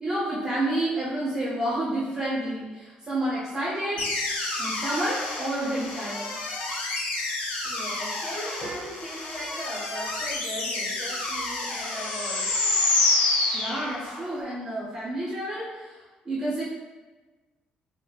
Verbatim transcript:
You know, with family, everyone say wow differently. Some are excited and some are already tired. Yeah, that's true. And uh, family travel, you can sit